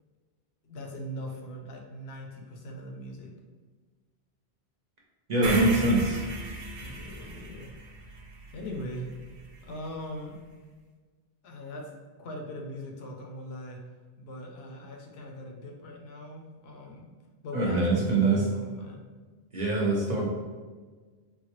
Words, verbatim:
That's enough for like ninety percent of the music. Yeah, that makes sense. Anyway, um, uh, that's quite a bit of music talk. I won't lie, but uh, I actually kind of got to dip right now. Um, but All we right, have man. to It's do been this nice. though, man. Yeah, let's talk